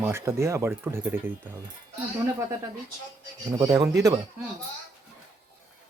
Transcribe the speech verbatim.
মাছটা দিয়ে আবার একটু ঢেকে ঢেকে দিতে হবে। ধনে পাতাটা দিই। ধনে পাতা এখন দিয়ে দেবা? হুম।